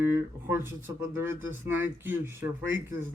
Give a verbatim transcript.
Хочеться подивитись на які ще фейки